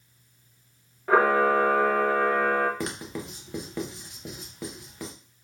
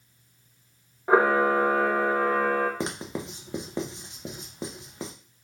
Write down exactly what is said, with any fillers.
(no speech)